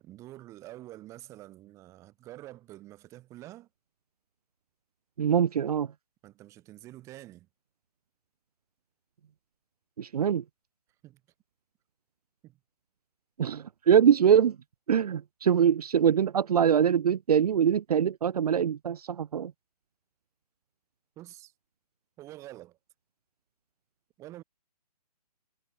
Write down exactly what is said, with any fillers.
الدور الأول مثلا هتجرب المفاتيح كلها. ممكن اه. ما انت مش هتنزله تاني. مش مهم. بجد مش مهم. شوف شوف- وبعدين اطلع بعدين الدور التاني والدور التالت لغايه ما الاقي بتاع الصح خلاص. بص، هو غلط وانا